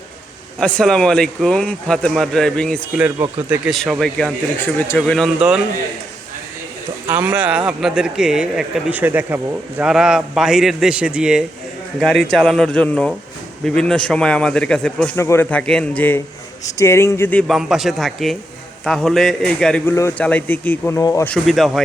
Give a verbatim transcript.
আসসালামু আলাইকুম, ফাতেমা ড্রাইভিং স্কুলের পক্ষ থেকে সবাইকে আন্তরিক শুভেচ্ছা অভিনন্দন। তো আমরা আপনাদেরকে একটা বিষয় দেখাবো, যারা বাহিরের দেশে গিয়ে গাড়ি চালানোর জন্য বিভিন্ন সময় আমাদের কাছে প্রশ্ন করে থাকেন যে স্টিয়ারিং যদি বাম পাশে থাকে তাহলে এই গাড়িগুলো চালাইতে কি কোনো অসুবিধা হয়